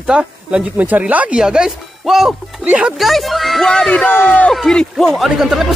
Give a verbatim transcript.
Kita lanjut mencari lagi ya guys. Wow, lihat guys. Wadidaw. Ini, wow, ada ikan terlepas.